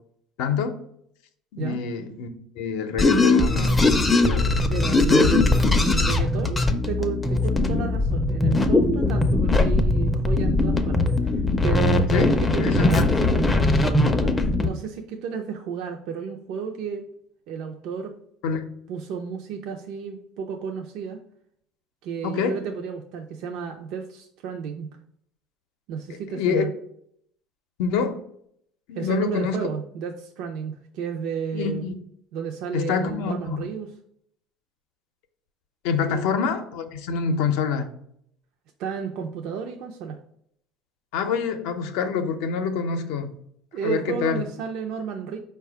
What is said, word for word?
tanto. ¿Ya? Ni, ni el reggaetón. Te cuento la razón. En el me gusta tanto porque hay joya en todas partes. No, no sé si es que tú eres de jugar, pero hay un juego que el autor puso música así poco conocida que okay. creo que te podría gustar, que se llama Death Stranding. No sé si te suena. No. Es no el nombre del juego, Death Stranding, que es de ¿Y, donde sale está como Norman Reedus. ¿En plataforma o está en consola? Está en computador y consola. Ah, voy a buscarlo porque no lo conozco. A ver qué tal. Donde sale Norman Reedus.